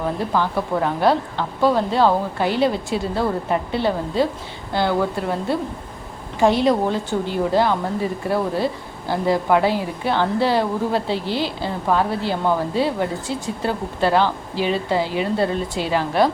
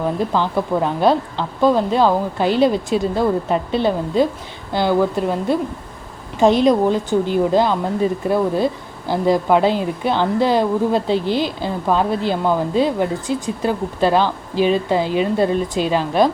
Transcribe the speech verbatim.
வந்து பார்க்க போகிறாங்க. அப்போ வந்து அவங்க கையில் வச்சுருந்த ஒரு தட்டில் வந்து ஒருத்தர் வந்து கையில் ஓலைச்சுவடியோடு அமர்ந்திருக்கிற ஒரு அந்த படம் இருக்குது. அந்த உருவத்தையே பார்வதி அம்மா வந்து வடித்து சித்திரகுப்தரா எழுத்த எழுந்தருளி செய்கிறாங்க.